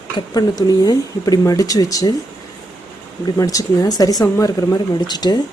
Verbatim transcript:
Cut பண்ண துணியை இப்படி மடித்து வச்சு இப்படி மடிச்சுக்குங்க. சரிசமமாக இருக்கிற மாதிரி மடிச்சுட்டு